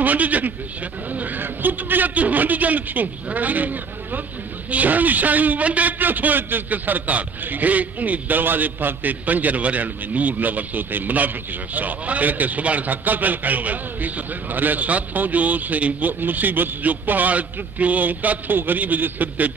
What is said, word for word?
वंडजन कुतबियतूं वंडजन थियूं शहनशाहियूं वंडे पियो थो हिते सरकार हे उन्हीं दरवाजे पाक ते पंजर वरियण में नूर न वरतो थे मुनाफिक शख्स इनके सुभाणे सां कत्ल कयो वेंदो अले काथों जो मुसीबत जो पहाड़ टुटियो काथों गरीब जे सिर ते